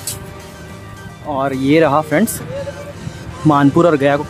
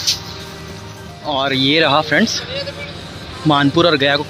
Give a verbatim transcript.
और ये रहा फ्रेंड्स मानपुर और गया को